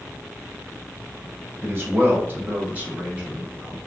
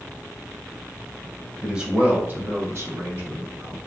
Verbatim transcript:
It is well to know this arrangement.